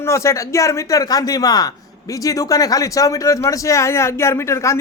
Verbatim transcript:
નો set અગિયાર metre કાંધીમાં, બીજી દુકાને ખાલી છ મીટર જ મળશે, અહીંયા અગિયાર મીટર કાંધી